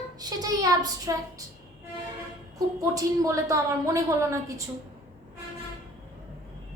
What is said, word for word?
সেটাই অ্যাবস্ট্রাক্ট। খুব কঠিন বলে তো আমার মনে হলো না কিছু।